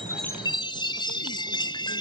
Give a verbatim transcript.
(no speech)